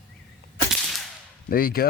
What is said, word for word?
There you go.